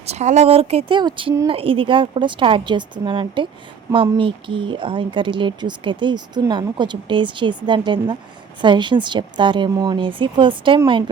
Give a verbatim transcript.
చాలా వరకు అయితే చిన్న ఇదిగా కూడా స్టార్ట్ చేస్తున్నాను. అంటే మమ్మీకి ఇంకా రిలేటివ్స్కి అయితే ఇస్తున్నాను. కొంచెం టేస్ట్ చేసి దాంట్లో ఏదైనా సజెషన్స్ చెప్తారేమో అనేసి. ఫస్ట్ టైం మా ఇంట్లో